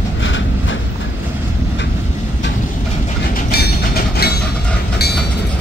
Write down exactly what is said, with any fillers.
(no speech)